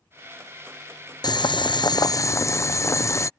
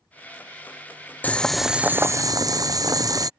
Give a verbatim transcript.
(no speech)